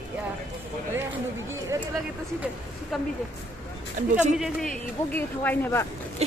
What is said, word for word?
야, 내가 누구지? 여기 여기 또 시대 식감 비제. 식감 비제 이 고기 더 와인 해봐.